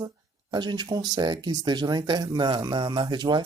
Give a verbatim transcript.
a gente consegue, esteja na, inter... na, na, na rede Wi-Fi.